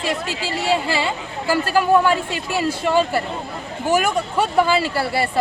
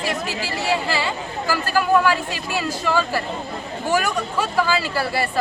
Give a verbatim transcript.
Safety के लिए हैं, कम से कम वो हमारी सेफ्टी इंश्योर करें। वो लोग खुद बाहर निकल गए सब।